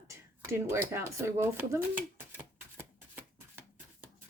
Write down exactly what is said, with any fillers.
didn't work out so well for them.